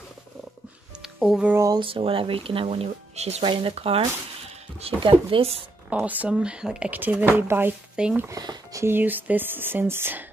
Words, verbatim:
overalls or whatever you can have when you she's riding the car. She got this awesome like activity bike thing. She used this since